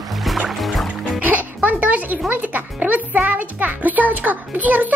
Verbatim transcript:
Он тоже из мультика «Русалочка». Русалочка? Где русалочка?